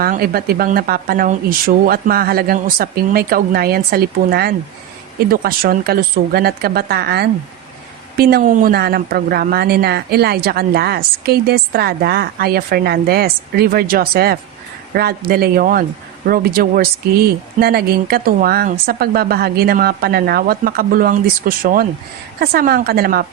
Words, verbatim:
ang iba't ibang napapanahong issue at mahalagang usaping may kaugnayan sa lipunan, edukasyon, kalusugan at kabataan. Pinangungunahan ng programa ni na Elijah Canlas, Kay De Estrada, Aya Fernandez, River Joseph, Ralph De Leon, Roby Jaworski na naging katuwang sa pagbabahagi ng mga pananaw at makabuluhang diskusyon kasama ang kanilang mga